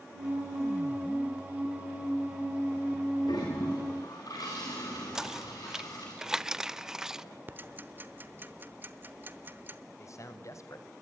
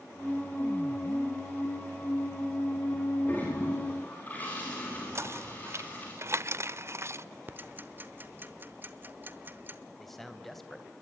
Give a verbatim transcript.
They sound desperate.